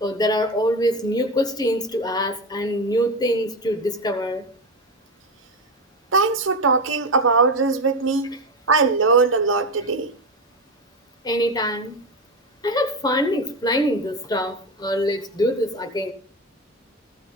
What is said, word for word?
Uh, there are always new questions to ask and new things to discover. Thanks for talking about this with me. I learned a lot today. Anytime. I had fun explaining this stuff. Uh, let's do this again.